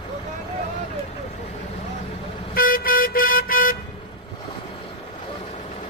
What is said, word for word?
(no speech)